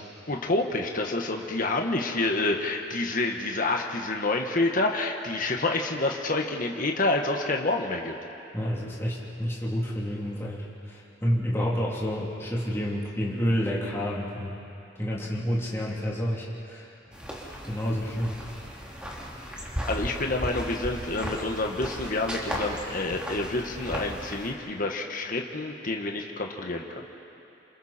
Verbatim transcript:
utopisch. Das ist, und die haben nicht hier äh, diese, diese acht, diese neun Filter, die schmeißen das Zeug in den Äther, als ob es keinen Morgen mehr gibt. Ja, das ist echt nicht so gut für die Umwelt. Und überhaupt auch so Schiffe, die ein Ölleck haben, den ganzen Ozean verseuchen. Genauso schlimm. Also ich bin der Meinung, wir sind äh, mit unserem Wissen, wir haben mit unserem äh, Wissen einen Zenit überschritten, den wir nicht kontrollieren können.